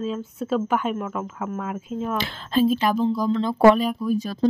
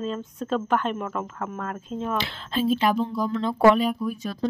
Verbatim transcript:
niam suka bahai motok bham mar khinyo hangi tabung go mono kolya kui joto